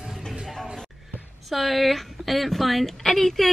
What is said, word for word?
So I didn't find anything.